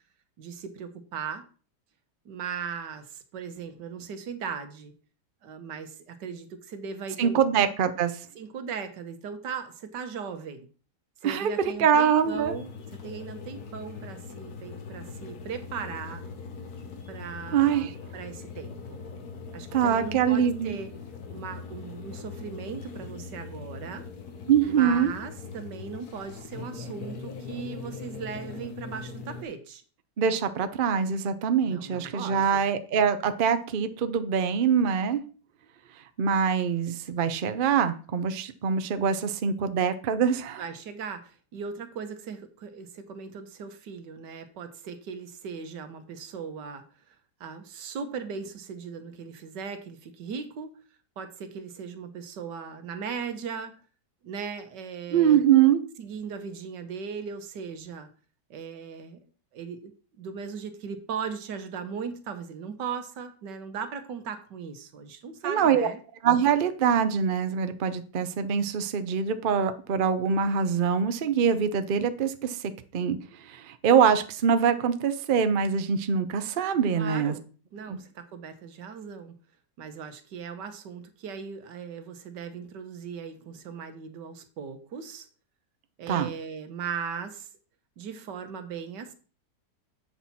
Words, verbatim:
de se preocupar, mas, por exemplo, eu não sei sua idade, hã, mas acredito que você deva aí ter cinco um décadas. cinco décadas, então tá você tá jovem. Você Ai, ainda tem um obrigada. tempão você tem ainda um tempão pra se pen pra se preparar pra Ai. pra esse tempo. Acho que Tá, também não que pode alívio. ter uma um um sofrimento pra você agora, Uhum. mas também não pode ser um assunto que vocês levem pra baixo do tapete. Deixar pra trás, Não, exatamente. não Acho que já pode. é é até aqui tudo bem, né, mas vai chegar, como che como chegou essas cinco décadas. Vai chegar. E outra coisa que você co você comentou do seu filho, né, pode ser que ele seja uma pessoa, ah, super bem-sucedida no que ele fizer, que ele fique rico, pode ser que ele seja uma pessoa na média, né, eh, Uhum. seguindo a vidinha dele, ou seja, eh, ele do mesmo jeito que ele pode te ajudar muito, talvez ele não possa, né, não dá pra contar com isso, a gente não sabe, Não, e é né. a realidade, né, ele pode até ser bem-sucedido por por alguma razão e seguir a vida dele até esquecer que tem eu acho que isso não vai acontecer, mas a gente nunca sabe, né. Claro. Não, você tá coberta de razão, mas eu acho que é um assunto que aí, eh, você deve introduzir aí com seu marido aos poucos, Tá. eh, mas de forma bem as